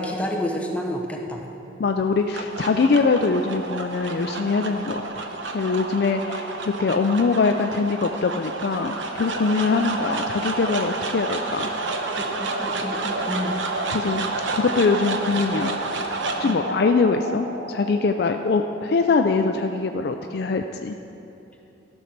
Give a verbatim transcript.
기다리고 있을 수만은 없겠다. 맞아, 우리 자기 개발도 요즘 보면은 열심히 해야 되는 것 같아. 요즘에 이렇게 업무가 약간 재미가 없다 보니까 계속 고민을 하는 거야. 자기 개발을 어떻게 해야 될까. 음, 그래서 그것도 요즘 고민이야. 혹시 뭐 아이디어가 있어? 자기 개발, 어, 회사 내에서 자기 개발을 어떻게 해야 할지.